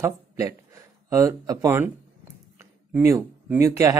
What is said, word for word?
Of plate. और upon mu, mu क्या है